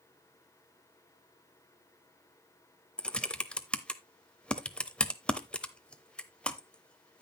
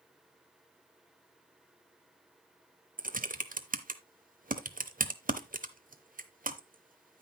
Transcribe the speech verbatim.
(no speech)